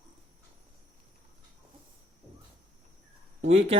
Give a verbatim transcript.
we can